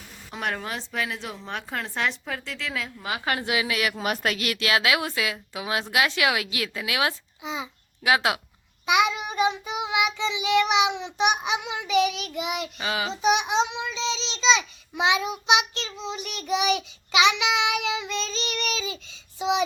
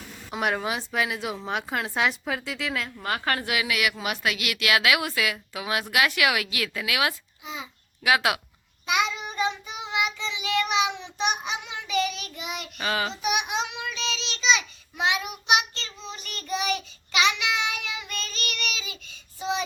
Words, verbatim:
અમારા વંશભાઈને જો માખણ સાસ ફરતી હતી ને, માખણ જોઈને એક મસ્ત ગીત યાદ આવ્યું છે, તો વંશ ગાશે હવે ગીત. ને વંશ ગાતો. તારું ગમતું માખણ લેવા હું તો અમૂલ ડેરી ગઈ, હું તો અમૂલ ડેરી ગઈ, મારું પાકીટ ભૂલી ગઈ, કાના આઈ એમ વેરી વેરી સોરી.